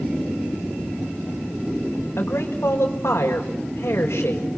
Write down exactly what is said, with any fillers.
A great ball of fire, pear-shaped.